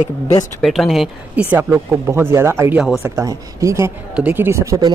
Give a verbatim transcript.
एक best pattern है, इससे आप लोग को बहुत ज़्यादा आइडिया हो सकता है। ठीक है, तो देखिए जी सबसे पहले